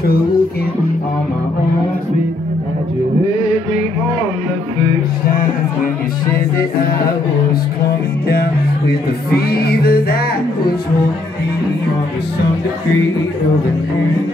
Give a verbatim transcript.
So get me on my arms with. Had you heard me on the first time when you said that I was coming down with a fever that was holding me on to some degree of an end?